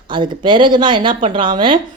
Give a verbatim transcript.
அதுக்கு பிறகு தான் என்ன பண்ணுறான் அவன்,